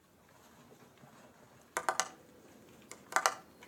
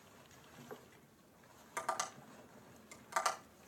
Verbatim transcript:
(no speech)